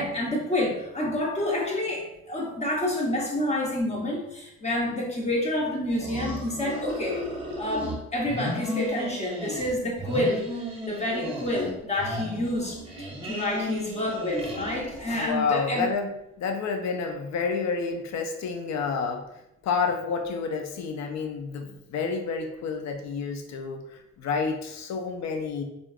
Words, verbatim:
And the quill, I got to actually, uh, that was a mesmerizing moment when the curator of the museum, he said, okay, um, everyone, please pay attention. This is the quill, the very quill that he used to write his work with, right? And, Wow, that and have, that would have been a very very interesting uh, part of what you would have seen. I mean, the very very quill that he used to write so many